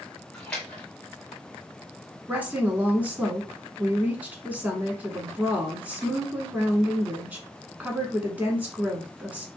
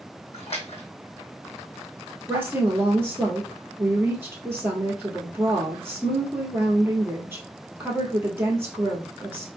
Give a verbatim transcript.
Resting along a slope, we reached the summit of a broad, smoothly rounding ridge covered with a dense growth of